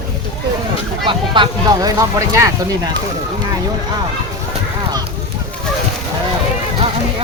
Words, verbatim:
ปักปักดอกเลยน้องบริญญาตัวนี้นะตัวเด็กง่ายยุ่งอ้าวอ้าวเอออันนี้